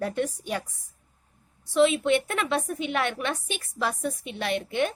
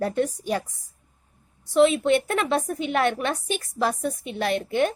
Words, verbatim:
that is x. So இப்போ எத்தனை bus fill ஆயிருக்குன்னா சிக்ஸ் பஸ்ஸஸ் ஃபில் ஆயிருக்கு.